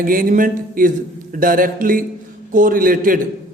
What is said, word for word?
engagement is directly correlated